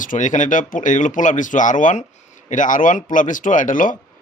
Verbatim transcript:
store, এখানে এটা এগুলো পোলার স্টোর আর ওয়ান, এটা আর ওয়ান পোলার স্টোর, এটা হলো